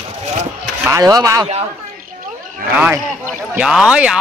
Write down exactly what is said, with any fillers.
Bà được không? Rồi, giỏi giỏi.